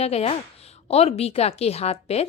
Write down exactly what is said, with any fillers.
गया और बीका के हाथ पैर